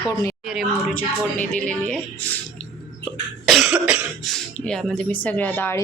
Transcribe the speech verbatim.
फोडणी जिरे मोहरीची फोडणी दिलेली आहे. यामध्ये मी सगळ्या डाळी